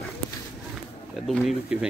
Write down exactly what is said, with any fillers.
É domingo que vem.